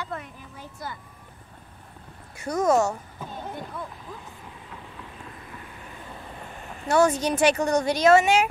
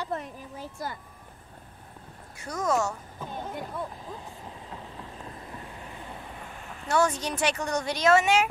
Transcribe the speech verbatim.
and it lights up. Cool. Okay, then, oh, oops. Noel, you can take a little video in there?